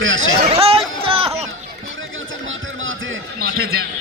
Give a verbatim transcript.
আসে মাঠে যায়।